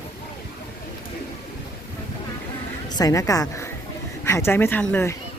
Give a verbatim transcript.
ใส่หน้ากากหายใจไม่ทันเลย